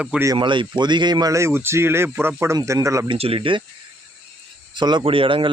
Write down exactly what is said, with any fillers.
கூடிய மலை பொதிகை மலை உச்சியிலே புறப்படும் தென்றல் அப்படின்னு சொல்லிட்டு சொல்லக்கூடிய இடங்கள்